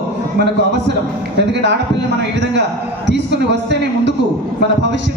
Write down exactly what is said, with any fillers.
మనకు అవసరం. ఎందుకంటే ఆడపిల్లని మనం ఈ విధంగా తీసుకుని వస్తేనే ముందుకు మన భవిష్యత్తు